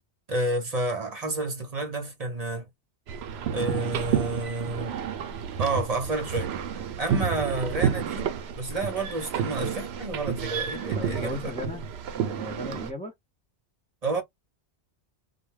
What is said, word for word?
آه، فحصل الاستقلال ده في كان اه آه، فأخرت شوية. أما غانا دي بس ده برضه ستيل ما في حاجة غلط يا جدع، ايه إيه- إيه هي الإجابة غلط صح؟ غانا؟ هي غانا الإجابة؟ اه